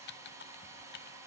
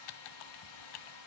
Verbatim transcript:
(no speech)